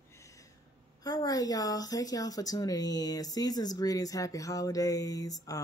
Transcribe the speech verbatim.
All right, y'all. Thank y'all for tuning in. Season's greetings. Happy holidays. Um,